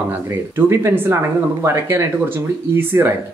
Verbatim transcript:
Grade two B pencil ആണെങ്കിൽ നമുക്ക് വരയ്ക്കാനായിട്ട് കുറച്ചും കൂടി ഈസിയർ ആയിരിക്കും.